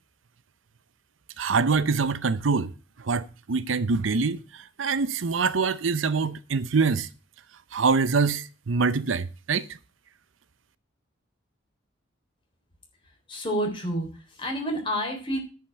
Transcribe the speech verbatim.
Hard work is about control, what we can do daily, and smart work is about influence, how results multiply, right? So true. And even I feel